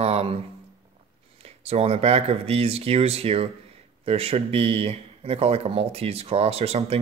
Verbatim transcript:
Um, so on the back of these gears here, there should be, and they call it like a Maltese cross or something.